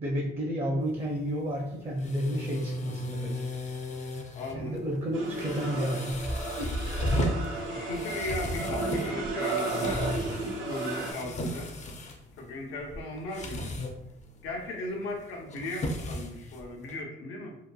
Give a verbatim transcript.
bebekleri yavruyken yiyorlar ki kendilerine şey çıkmasın. Hem de ırkını tüketen bir adam. Çok enteresan onlar gibi. Gerçi Elon Musk biliyor musun? Biliyorsun değil mi?